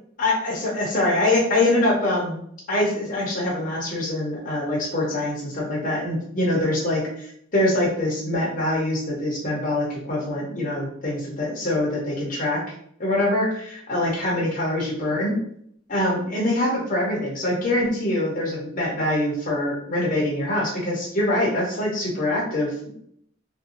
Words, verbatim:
I, I sorry, I, I ended up, um, I actually have a master's in uh, like sports science and stuff like that. And, you know, there's like, there's like this met values that these metabolic equivalent, you know, things that, that so that they can track or whatever, uh, like how many calories you burn. Um, and they have it for everything. So I guarantee you there's a met value for renovating your house, because you're right. That's like super active